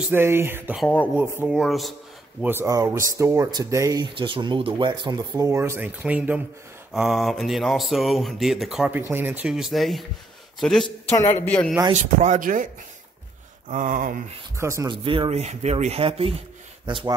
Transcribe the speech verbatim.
Tuesday, the hardwood floors was uh, restored today. Just removed the wax from the floors and cleaned them. Um, and then also did the carpet cleaning Tuesday. So this turned out to be a nice project. Um, customers very, very happy. That's why